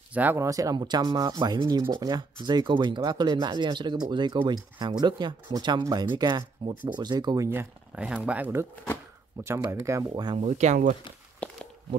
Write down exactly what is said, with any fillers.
Giá của nó sẽ là một trăm bảy mươi nghìn bộ nhá. Dây câu bình các bác cứ lên mã giúp em sẽ được cái bộ dây câu bình hàng của Đức nhá, một trăm bảy mươi k một bộ dây câu bình nha. Đấy, hàng bãi của Đức, một trăm bảy mươi k bộ hàng mới keng luôn. Một